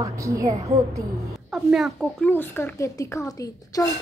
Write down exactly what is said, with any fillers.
बाकी है होती। अब मैं आपको क्लोज करके दिखाती चल